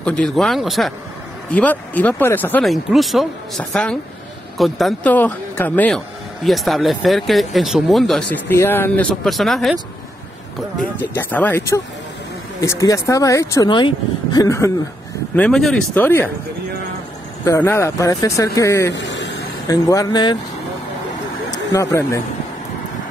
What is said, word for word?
con James Wan, o sea, iba, iba por esa zona. Incluso Shazam, con tanto cameo y establecer que en su mundo existían esos personajes, pues ya, ya estaba hecho. Es que ya estaba hecho, no hay, no, no hay mayor historia. Pero nada, parece ser que en Warner no aprenden.